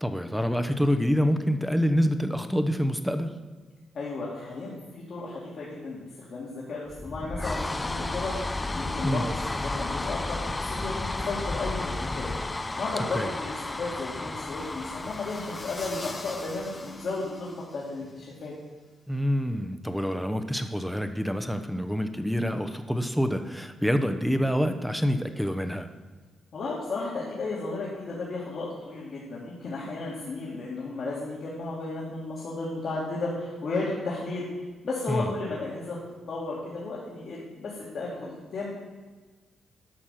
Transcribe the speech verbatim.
طب ويا ترى بقى في طرق جديدة ممكن تقلل نسبة الأخطاء دي في المستقبل؟ أيوه، حاليًا في طرق حديثة جدًا باستخدام الذكاء الاصطناعي مثلًا في البرامج اللي بتراقب إمم، سلوكيات حديثة أكتر بكتير من فلتر أي كومنتات. تعرف برضه أوكي. إن الصفات زي كلمة سؤال بيسموها دايمًا بتقلل الأخطاء لأنها بتزود الدقة بتاعة الاكتشافات. إمم، طب ولو العلماء اكتشفوا ظاهرة جديدة مثلًا في النجوم الكبيرة أو الثقوب السوداء، بياخدوا قد إيه بقى وقت عشان يتأكدوا منها؟ والله بصراحة تأكيد أي ظاهرة جديدة ده بياخد وقت طويل جدًا، ممكن أحيانًا سنين، لإن هم لازم يجمعوا بيانات من مصادر متعددة ويعيدوا التحليل. بس هو إمم. كل ما الأجهزة بتتطور كده الوقت بيقل، بس التأكد التام